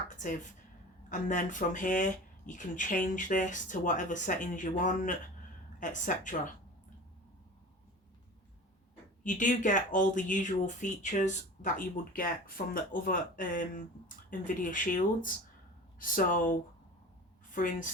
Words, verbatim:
active, and then from here you can change this to whatever settings you want, et cetera. You do get all the usual features that you would get from the other um, NVIDIA Shields. So, for instance,